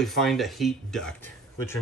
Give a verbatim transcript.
find a heat duct, which